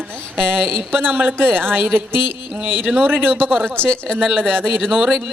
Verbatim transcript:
ഇപ്പം നമ്മൾക്ക് ആയിരത്തി ഇരുന്നൂറ് രൂപ കുറച്ച് എന്നുള്ളത് അത് ഇരുന്നൂറ്